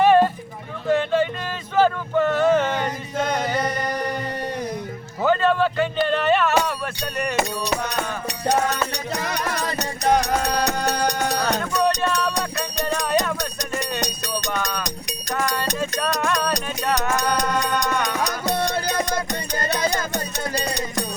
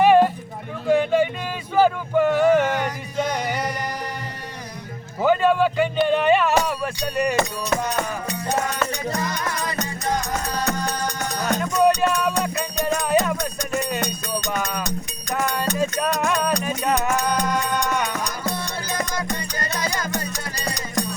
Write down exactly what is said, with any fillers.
स्वरूप थोड्या खंडेराया बसले बोड्या खंडेराया बसले शोभा कान जान जा